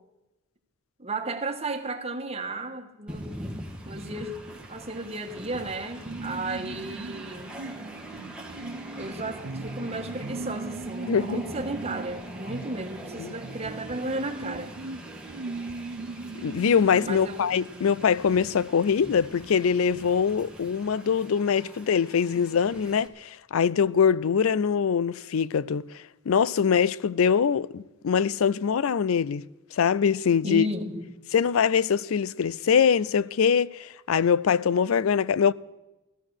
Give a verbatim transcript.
até para sair para caminhar no, nos dias, assim, no dia a dia, né? Aí eu já fico mais preguiçosa, assim, muito sedentária, muito mesmo, preciso criar até vergonha na cara. Viu, mas, mas meu, eu... pai, meu pai começou a corrida porque ele levou uma do, do médico dele, fez exame, né? Aí deu gordura no, no fígado. Nossa, o médico deu uma lição de moral nele, sabe? Assim, de hum. Você não vai ver seus filhos crescer, não sei o quê. Aí meu pai tomou vergonha na cara. Meu